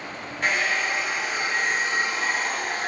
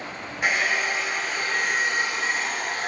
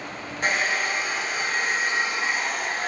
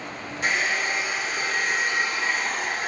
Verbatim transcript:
(no speech)